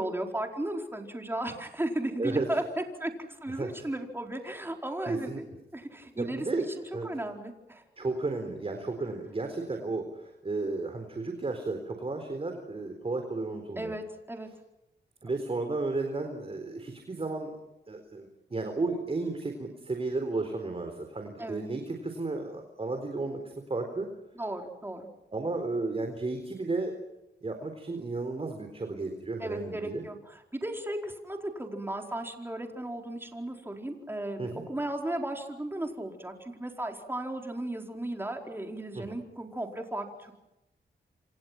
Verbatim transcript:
oluyor. Farkında mısın? Hani çocuğa dil Evet. öğretmek kısmı bizim için de bir hobi. Ama hani Kesinlikle. Ya bir ilerisi de için çok evet, önemli. çok önemli. Yani çok önemli. Gerçekten o e, hani çocuk yaşta kapılan şeyler e, kolay kolay unutulmuyor. Evet, evet. Ve sonradan öğrenilen e, hiçbir zaman e, yani o en yüksek seviyelere ulaşamıyor maalesef. Hani e, Evet. native kısmı, ana dil olma kısmı farklı. Doğru, doğru. Ama e, yani C iki bile yapmak için inanılmaz büyük çaba gerektiriyor Evet, herhangi bir dili. gerekiyor. Bir de şey kısmına takıldım ben. Sen şimdi öğretmen olduğun için onu da sorayım. Hı Ee, hı. okuma yazmaya başladığında nasıl olacak? Çünkü mesela İspanyolcanın yazımıyla e, Hı hı. İngilizcenin komple farklı